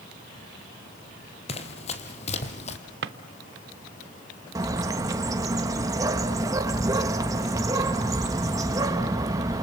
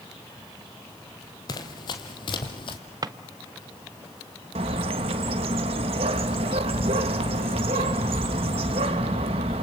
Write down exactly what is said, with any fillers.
(no speech)